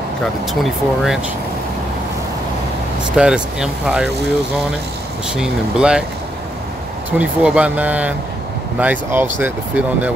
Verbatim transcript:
Got the twenty-four inch Status Empire wheels on it, machined in black. twenty-four by nine, nice offset to fit on there.